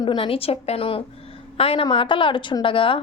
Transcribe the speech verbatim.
ఉండునని చెప్పెను. ఆయన మాటలాడుచుండగా